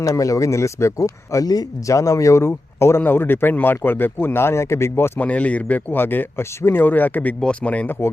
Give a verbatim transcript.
ನನ್ನ ಮೇಲೆ ಹೋಗಿ ನಿಲ್ಲಿಸಬೇಕು. ಅಲ್ಲಿ ಜಾಹ್ನವಿ ಅವರು ಅವರನ್ನು ಅವರು ಡಿಪೆಂಡ್ ಮಾಡ್ಕೊಳ್ಬೇಕು. ನಾನು ಯಾಕೆ ಬಿಗ್ ಬಾಸ್ ಮನೆಯಲ್ಲಿ ಇರಬೇಕು, ಹಾಗೆ ಅಶ್ವಿನಿ ಅವರು ಯಾಕೆ ಬಿಗ್ ಬಾಸ್ ಮನೆಯಿಂದ ಹೋಗಿ